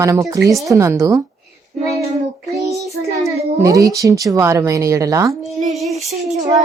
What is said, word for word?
మనము క్రీస్తునందు నిరీక్షించు వారమైన ఎడల